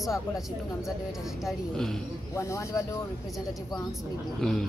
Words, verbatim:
So akola chitunga mzade weta chitaliyo. Wano wandi wado representative wa Hanks Media.